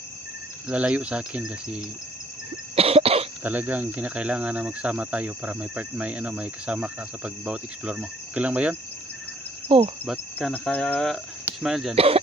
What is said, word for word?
lalayo sa akin kasi talagang kinakailangan na magsama tayo para may part, may ano, may kasama ka sa pagbawat explore mo. Okay lang ba 'yan? Oh. Ba't ka naka smile diyan?